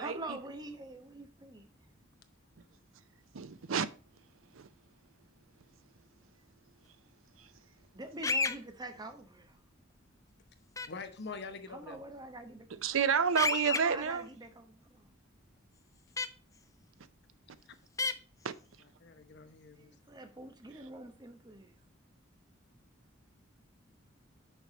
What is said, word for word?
I don't know where he at. That be one he could take over. Right, come on, y'all get over there. Where do I gotta get back? Shit, I don't know where he's at now. I gotta get back on. I gotta get on here. Get in the room and send it to